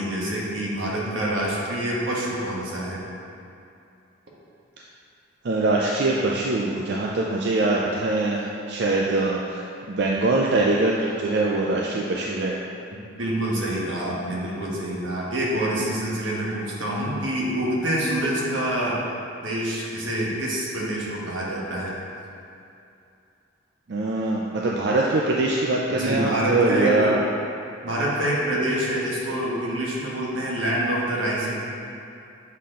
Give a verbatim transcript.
जैसे कि भारत का राष्ट्रीय पशु कौन-सा है? अ, राष्ट्रीय पशु जहाँ तक मुझे याद है शायद बंगाल टाइगर जो है वो राष्ट्रीय पशु है। बिल्कुल सही कहा आपने, बिल्कुल सही कहा। एक और इसी सिलसिले में पूछता हूँ कि उगते सूरज का देश किसे किस प्रदेश को कहा जाता है? अ, मतलब भारत के प्रदेश की बात कर रहे जी, हैं आप भारत का एक या भारत का एक प्रदेश है जिसको इंग्लिश में बोलते हैं लैंड ऑफ द राइजिंग।